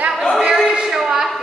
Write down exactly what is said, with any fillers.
That was very show-off.